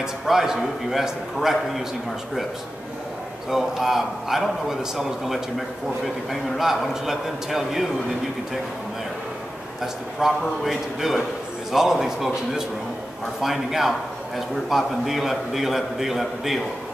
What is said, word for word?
It might surprise you if you ask them correctly using our scripts. So um, I don't know whether the seller's going to let you make a four fifty payment or not. Why don't you let them tell you, and then you can take it from there. That's the proper way to do it, as all of these folks in this room are finding out as we're popping deal after deal after deal after deal.